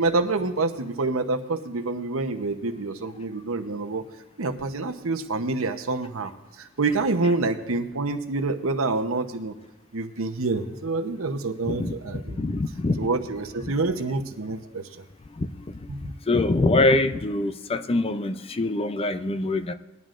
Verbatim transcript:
might have not even passed it before. You might have passed it before, maybe when you were a baby or something. You don't remember. But when you're passing, that feels familiar somehow. But you can't even like pinpoint whether whether or not you know you've been here. So I think that's what I wanted to add to what you were saying. So you wanted to move to the next question. So why do certain moments feel longer in memory than